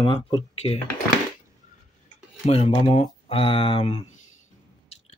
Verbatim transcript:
más porque bueno, vamos a